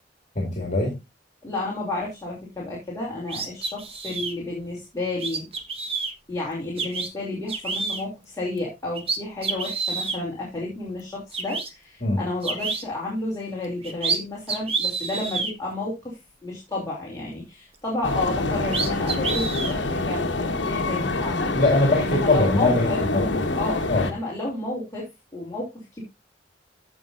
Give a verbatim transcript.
فهمتي علي؟ لأ أنا ما باعرفش على فكرة أبقى كده، أنا الشخص اللي بالنسبة لي يعني اللي بالنسبة لي بيحصل منه موقف سيء أو في حاجة وحشة مثلًا قفلتني من الشخص ده، أنا إمم. ما باقدرش أعامله زي الغريب، الغريب مثلًا بس ده لمّا بيبقى موقف مش طبع يعني، طبع آه باقرر إن أنا أبعده وكل واحد يرجع لطبيعته زي زي ما هو عمل، لأ أنا باحكي إنما الطبع، لو ما موقف باحكي الموقف. آه، آه. إنما لو موقف وموقف كب